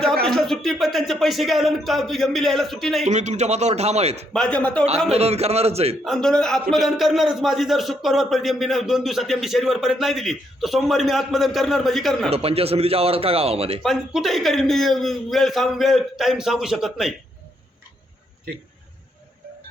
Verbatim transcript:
ऑफिसला सुट्टी पण त्यांचे पैसे घ्यायला एमबी लिहायला सुट्टी नाही. तुम्ही तुमच्या मतावर ठाम आहेत? माझ्या मतावर ठाम आंदोलन करणारच आहेत. आंदोलन आत्मदान करणारच. माझी जर शुक्रवारपर्यंत एमबी दोन दिवसात एमबी शनिवारपर्यंत नाही दिली तर सोमवारी मी आत्मदान करणार. माझी करणार. पंचायत समितीच्या आवारात का गावामध्ये पण कुठेही करीन मी. वेळ सांग वेळ टाइम सांगू शकत नाही. ठीक.